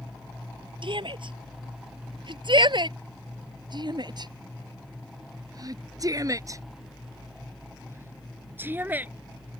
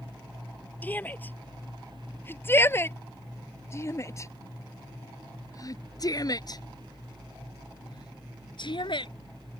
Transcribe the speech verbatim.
Damn it! Damn it! Damn it! Damn it! Damn it!